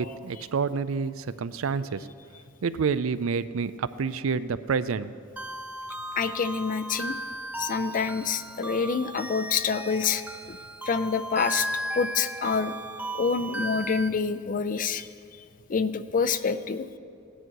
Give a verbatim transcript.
with extraordinary circumstances. It really made me appreciate the present. I can imagine. Sometimes reading about struggles from the past puts our own modern day worries into perspective.